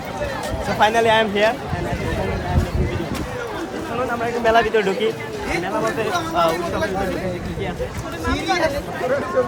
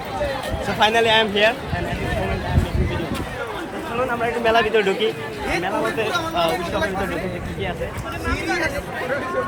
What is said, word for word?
So finally I am here and at this moment I am making video. চলুন আমরা একটু মেলা ভিতরে ঢুকি, মেলা বলতে উৎসবের ভিতরে ঢুকি যে কি কি আছে।